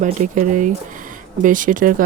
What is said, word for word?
বাটিকের এই বেডশিটের